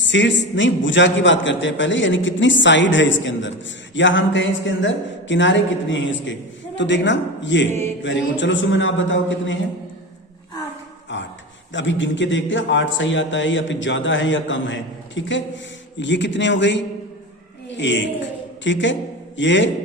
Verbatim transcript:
शीर्ष नहीं, भुजा की बात करते हैं पहले, यानी कितनी साइड है इसके अंदर, या हम कहें इसके अंदर किनारे कितने हैं इसके, तो देखना ये। Very good. चलो सुमन आप बताओ कितने हैं? आठ। आठ। अभी गिन के देखते हैं आठ सही आता है या फिर ज्यादा है या कम है। ठीक है, ये कितने हो गई? एक। ठीक है, ये